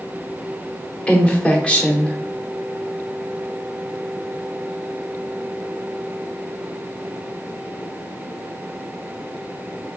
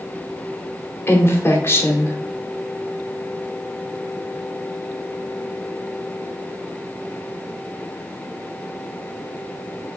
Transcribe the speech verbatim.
infection,